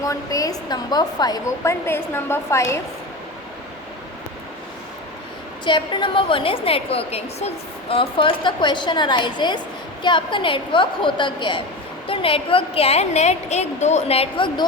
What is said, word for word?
On page number five, open page number five. Chapter number one is networking. So uh, first the question arises कि आपका network होता क्या है. तो network क्या है? नेट एक दो नेटवर्क दो